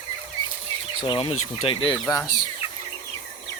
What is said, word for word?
So I'm just going to take their advice.